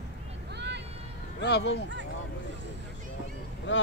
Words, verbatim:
Bravo!